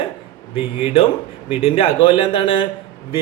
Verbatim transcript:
വീടും വീടിന്റെ അകമല്ല എന്താണ്